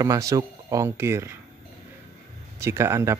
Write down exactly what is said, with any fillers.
termasuk ongkir. Jika Anda